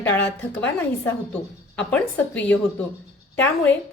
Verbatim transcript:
टाळा थकवा नाहीसा होतो, आपण सक्रिय होतो. त्यामुळे